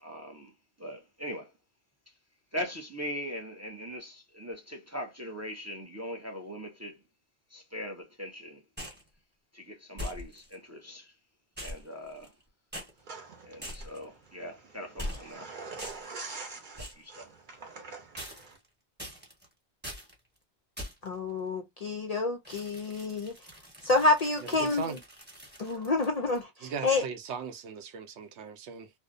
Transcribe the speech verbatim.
Um, but anyway, that's just me. And, and in this in this TikTok generation, you only have a limited span of attention to get somebody's interest. And uh, and so yeah, gotta focus on that. You start. Okie dokie. So happy you came. He's gonna have to play songs in this room sometime soon.